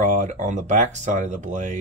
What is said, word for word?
rod on the back side of the blade.